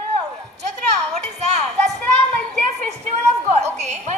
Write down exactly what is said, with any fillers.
Jatra, what is that? Jatra म्हणजे festival of God. Okay.